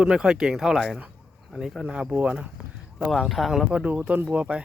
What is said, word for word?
พูดไม่ค่อยเก่งเท่าไหร่เนาะอันนี้ก็นาบัวนะระหว่างทางเราก็ดูต้นบัวไป